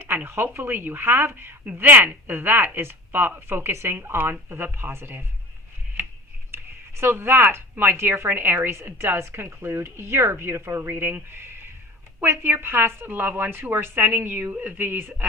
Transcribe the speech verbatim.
and hopefully you have, then that is fo- focusing on the positive. So that, my dear friend Aries, does conclude your beautiful reading with your past loved ones who are sending you these